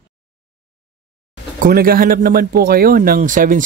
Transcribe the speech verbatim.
Kung naghahanap naman po kayo ng seven